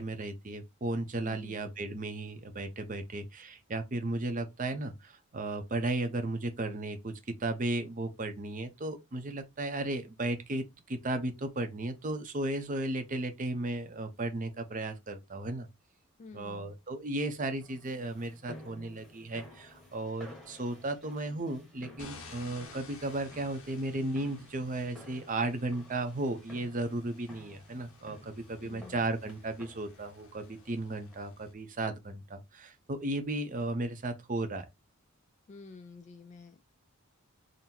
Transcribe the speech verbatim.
में रहती है, फ़ोन चला लिया बेड में ही बैठे-बैठे या फिर मुझे लगता है ना अ, पढ़ाई अगर मुझे करनी है, कुछ किताबें वो पढ़नी है, तो मुझे लगता है अरे बैठ के ही किताब ही तो पढ़नी है, तो सोए-सोए, लेटे-लेटे ही मैं अ, पढ़ने का प्रयास करता हूँ, है ना? अ, हुँ। तो ये सारी चीज़ें अ, मेरे साथ होने लगी है और सोता तो मैं हूँ लेकिन अ, कभी-कभार क्या होता है मेरी नींद जो है ऐसे आठ घंटा हो ये ज़रूरी भी नहीं है, है ना? अ, कभी-कभी मैं हुँ। चार घंटा भी सोता हूँ, कभी तीन घंटा, कभी सात घंटा, तो ये भी अ, मेरे साथ हो रहा है। हुँ, जी, मैं